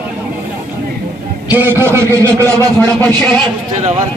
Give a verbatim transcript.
ਜਿਹੜਾ ਖਬਰ ਕੇ ਨਿਕਲਿਆ ਵਾ ਫਟਾਫਟ ਸ਼ਹਿਰ